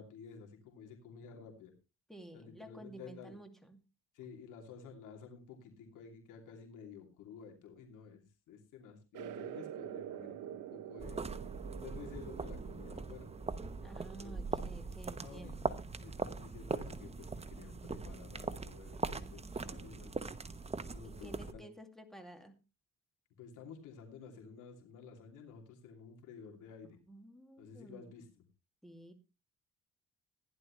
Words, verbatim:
rapidez, así como dice comida rápida. O sea, Sí, la literalmente condimentan la, mucho. sí, y la salsa la hacen un poquitico ahí que queda casi medio cruda y todo, y no, es, es tenaz. Y le tienen que escurrir, coger como un poco de, vuelvo y dice lo de la comida fuerte. Ah, ok, ok, Ah, entiendo. sí, sí, sí, sí, era que pues me querían preparar algo, pero entonces esas, Y nosotros tienes ahorita, piensas preparada. pues estamos pensando en hacer unas, una lasaña, nosotros tenemos un freidor de aire, no sé si lo has Oh, visto. sí,